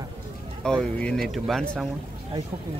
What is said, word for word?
Oh, you need to ban someone? I hope